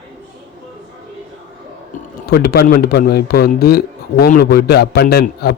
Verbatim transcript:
இப்போ department department இப்போ வந்து ஹோமில் போயிட்டு அப் அண்ட் டென் அப்